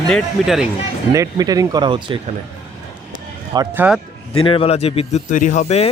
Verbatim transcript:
net metering net metering করা হচ্ছে এখানে, অর্থাৎ দিনের বেলা যে বিদ্যুৎ তৈরি হবে